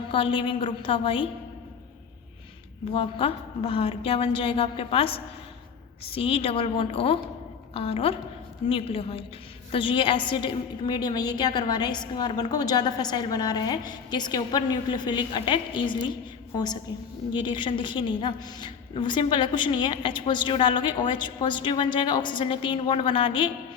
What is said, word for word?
आपका leaving group था Y, वो आपका बाहर क्या बन जाएगा आपके पास C double bond O R और न्यूक्लियोफाइल। तो जो ये एसिड मीडियम है ये क्या करवा रहा है, इस कार्बन को ज़्यादा फैसाइल बना रहा है कि इसके ऊपर न्यूक्लियोफिलिक अटैक ईजिली हो सके। ये रिएक्शन दिखी नहीं ना, वो सिंपल है, कुछ नहीं है। एच पॉजिटिव डालोगे ओ एच पॉजिटिव बन जाएगा, ऑक्सीजन ने तीन बॉन्ड बना लिए,